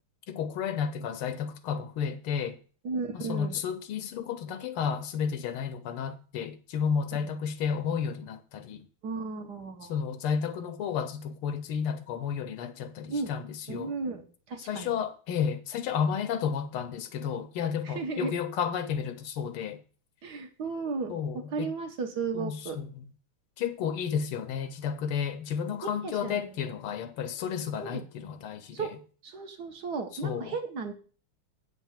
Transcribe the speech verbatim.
結構コロナになってから在宅とかも増えて、うんまあ、そのうん。通勤することだけが全てじゃないのかなって自分も在宅して思うようになったり、あそあ、の在宅の方がずっと効率いいなとか思うようになっちゃったりうん、したんですよ。うん、確かに。最初は、ええ、最初は甘えだと思ったんですけど、いやでもよくよく考えてみるとそうで、うん、わそう、え、かります、すそうそう。ごく。結構いいですよね。自宅で、自分のいい環境ですよね。でっていうのが、やっぱりストレスがないっうん、ていうのが大事そう、で。そうそうそう。なんかそ変な